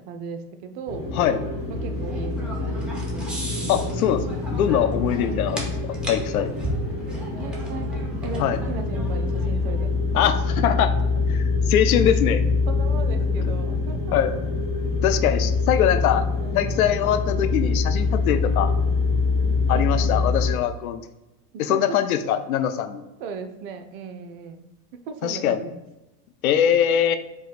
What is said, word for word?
感じでしたけど、はい、まあ、結構いいですね。あ、そうなんですか。どんな思い出みたいなのですか、体育祭。はい。あ、青春ですね。そんなもんですけど。はい。確かに最後なんか体育祭終わった時に写真撮影とかありました。私の学校の。で、そんな感じですか、ナナさんの。そうですね。うんうん。確かに。ええー。